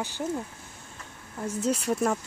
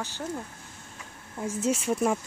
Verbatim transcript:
машину. А здесь вот на